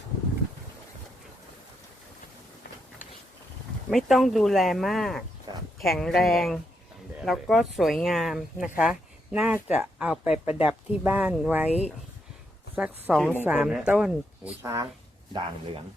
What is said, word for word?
ไม่ต้องดูแลมากแข็งแรงแล้วก็สวยงามนะคะน่าจะเอาไปประดับที่บ้านไว้สักสองสามต้นหูช้างด่างเหลือง